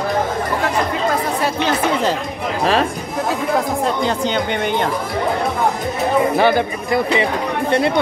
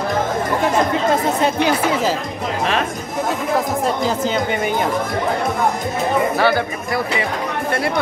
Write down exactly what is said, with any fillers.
O que você fica com essa setinha assim, Zé? Hã? Por que fica com essa setinha assim, a bem meia? Nada, porque tem o tempo. Não tem nem